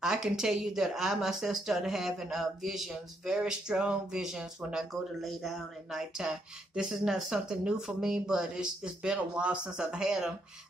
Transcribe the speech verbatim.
I can tell you that I myself started having uh, visions, very strong visions when I go to lay down at nighttime. This is not something new for me, but it's, it's been a while since I've had them.